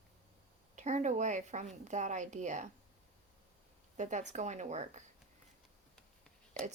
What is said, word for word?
turned away from that idea that that's going to work.